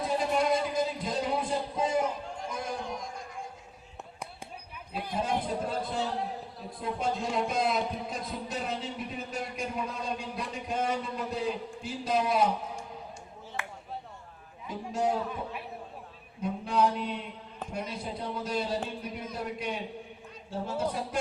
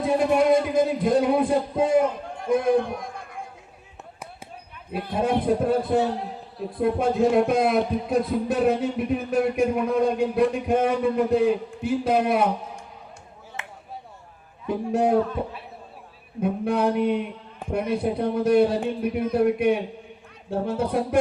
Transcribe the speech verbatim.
ठिकाणी खेळ होऊ शकतो. एक खराब क्षेत्ररक्षण, एक सोपा खेळ होता. तितकं सुंदर रनिंग बिटवीन द विकेट म्हणावं लागेल. दोन्ही खेळाडूंमध्ये तीन धावा. सुंदर मुन्ना आणि प्रणेश याच्यामध्ये रनिंग बिटवीन द विकेट. दरम्यान संत